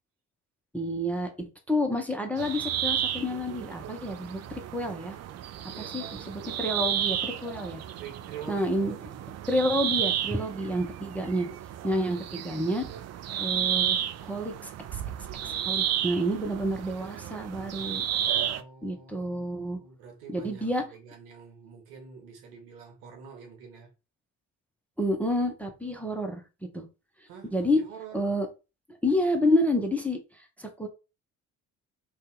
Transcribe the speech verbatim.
Iya, itu tuh masih ada lagi sequel satunya lagi. Apa ya disebut prequel ya? Apa sih disebutnya trilogi ya, prequel ya. Nah, ini trilogi ya, trilogi yang ketiganya. Nah, yang ketiganya uh, Holix X X X Holix. Nah, ini benar-benar dewasa baru gitu. Berarti jadi dia adegan yang mungkin bisa dibilang porno ya mungkin ya. Uh, uh, tapi horor gitu. Hah? Jadi uh, iya beneran. Jadi si Sekut